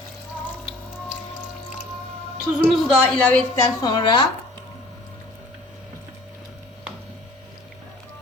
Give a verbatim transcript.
Tuzumuzu da ilave ettikten sonra